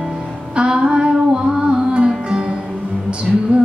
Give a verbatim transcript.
I wanna go to a